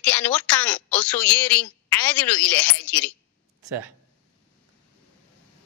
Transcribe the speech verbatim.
يعني وركان أو سويرين عادي له إلى هاجري صح